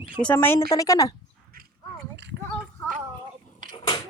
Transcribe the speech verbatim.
Bisa main, halika na. Oh, let's go home.